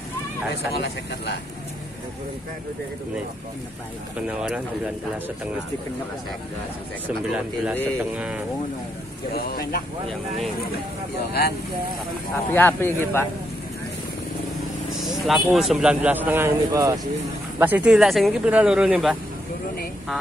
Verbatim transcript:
Sekolah sekat lah. Nih, penawaran sembilan belas setengah, sembilan belas setengah. Yang ini, kan? Api-api gitu Pak. Laku sembilan belas setengah ini bos. Mbak Siti, lek sing iki pira loro nih Mbak?